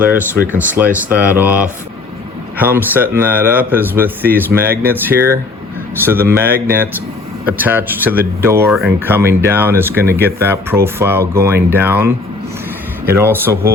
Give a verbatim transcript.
there, so we can slice that off. How I'm setting that up is with these magnets here. So the magnet attached to the door and coming down is going to get that profile going down. It also holds